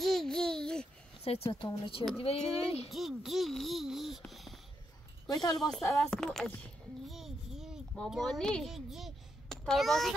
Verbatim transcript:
Säg så att hon är körd. Vad tar du bara ställa skor? Mamma ni. Tar du bara